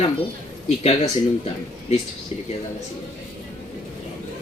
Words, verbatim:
tambo y cagas en un tambo. Listo, si le queda la siguiente.